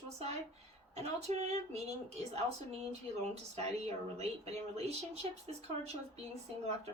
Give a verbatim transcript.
side. An alternative meaning is also needing to belong to, study, or relate, but in relationships, this card shows being single after